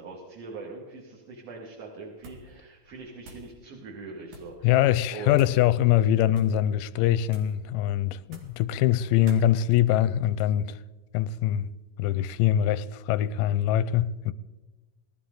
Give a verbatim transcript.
rausziehe, weil irgendwie ist das nicht meine Stadt. Irgendwie fühle ich mich hier nicht zugehörig. So. Ja, ich höre das ja auch immer wieder in unseren Gesprächen und du klingst wie ein ganz lieber und dann ganzen oder die vielen rechtsradikalen Leute